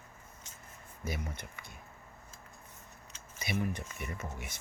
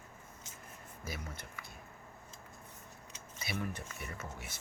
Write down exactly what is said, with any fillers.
네모 접기, 대문 접기를 보고 계십니다.